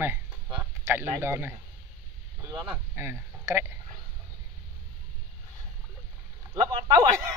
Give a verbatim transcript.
này cạnh lưng đòn này lưng đòn à cái lấp táo rồi